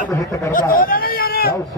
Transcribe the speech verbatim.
हित करता है।